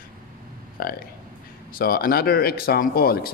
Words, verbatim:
Okay. So another example, example